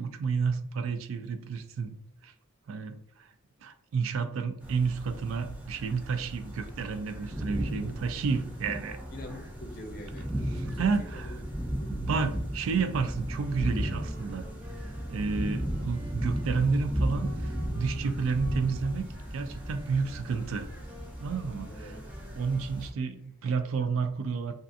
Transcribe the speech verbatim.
Uçmayı nasıl paraya çevirebilirsin? Hani inşaatların en üst katına bir şey mi taşıyayım? Gökdelenlerin üstüne bir şey mi taşıyayım? Yani. Ha, bak şey yaparsın, çok güzel iş aslında. Ee, gökdelenlerin falan dış cephelerini temizlemek gerçekten büyük sıkıntı. Anladın mı? Onun için işte platformlar kuruyorlar.